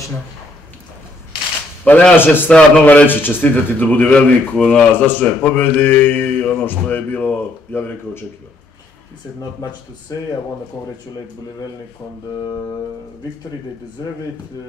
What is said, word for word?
Pa nema še šta mnogo reći, čestitati do Budivelniku na zasluženoj pobjedi i ono što je bilo, ja bih rekao, očekivano. He said not much to say. I want to congratulate Budivelnik on the victory. They deserve it.